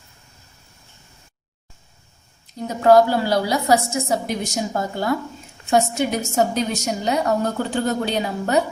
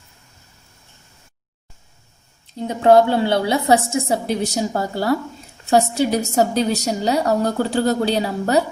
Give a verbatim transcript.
இந்த ப்ராப்ளமில் உள்ள first subdivision பார்க்கலாம். ஃபஸ்ட்டு டி சப்டிவிஷனில் அவங்க கொடுத்துருக்கக்கூடிய நம்பர்